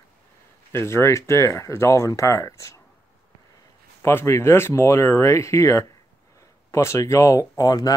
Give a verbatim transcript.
is right there, dissolving parts. Possibly this motor right here, supposed to go on that.